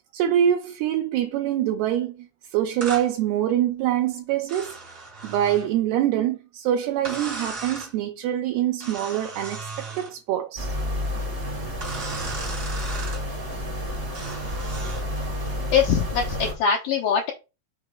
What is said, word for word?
So, do you feel people in Dubai socialize more in planned spaces? While in London, socializing happens naturally in smaller, unexpected spots. Yes, that's exactly what.